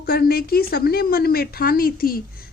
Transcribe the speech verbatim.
करने की सबने मन में ठानी थी।